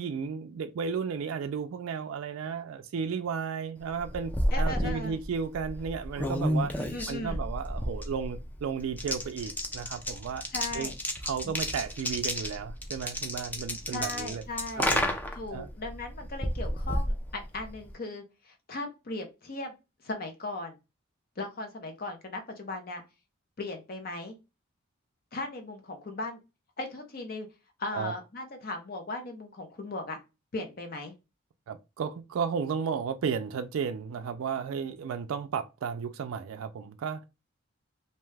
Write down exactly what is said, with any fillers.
หญิงเด็กวัยรุ่นเดี๋ยวนี้อาจจะดูพวกแนวอะไรนะเอ่อซีรีส์วายนะครับเป็น เออ แอล จี บี ที คิว กันเนี่ยมันก็แบบว่า Rolling มัน Dice ก็แบบว่าโอ้โหลงลงดีเทลไปอีกนะครับผมว่าใช่ เอ๊ะเขาก็ไม่แตะทีวีกันอยู่แล้วใช่ไหมคุณบ้านเป็นเป็นแบใช่บนี้เลยใช่ถูก อ่า ดังนั้นมันก็เลยเกี่ยวข้องอันอันหนึ่งคือ ถ้าเปรียบเทียบสมัยก่อนละครสมัยก่อนกับณปัจจุบันเนี่ยเปลี่ยนไปไหม ถ้าในมุมของคุณบ้านเอ้ยโทษทีในเอ่อ๋อ อบ้านจะถามหมวกว่าในมุมของคุณหมวกอะเปลี่ยนไปไหม ครับก็ก็คงต้องบอกว่าเปลี่ยนชัดเจนนะครับว่าเฮ้ยมันต้องปรับตามยุคสมัยอะครับผมก็